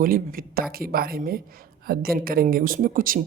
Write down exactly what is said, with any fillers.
वित्ता के बारे में अध्ययन करेंगे। उसमें कुछ